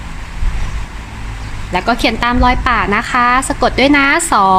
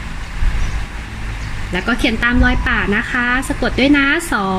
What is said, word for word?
แล้วก็เขียนตามรอยปากนะคะสะกดด้วยนะสอ